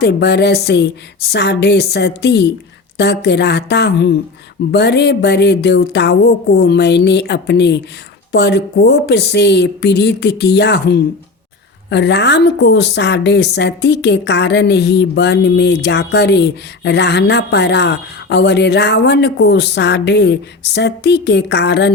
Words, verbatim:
बरस साढ़े सती तक रहता हूँ। बड़े बड़े देवताओं को मैंने अपने प्रकोप से पीड़ित किया हूँ। राम को साढ़े सती के कारण ही वन में जाकर रहना पड़ा और रावण को साढ़े सती के कारण